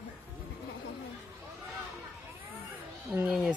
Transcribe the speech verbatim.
Ini